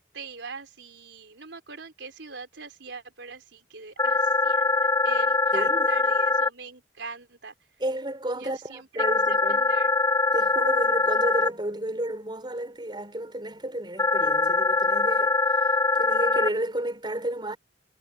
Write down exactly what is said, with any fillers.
te ibas así, no me acuerdo en qué ciudad se hacía, pero así que hacían el cántaro y eso me encanta. Es Yo recontra siempre quise terapéutico. aprender. Te juro que es recontra terapéutico y lo hermoso de la actividad es que no tenés que tener experiencia, tipo, tenés que, tenés que querer desconectarte nomás